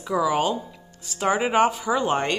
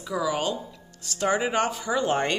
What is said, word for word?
girl started off her life